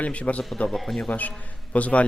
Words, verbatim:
Mi się bardzo podoba, ponieważ pozwala